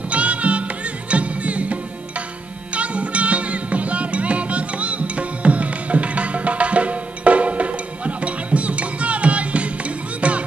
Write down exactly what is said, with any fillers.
(no speech)